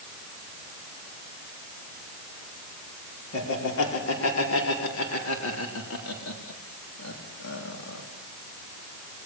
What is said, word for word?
(no speech)